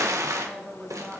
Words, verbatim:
However, was not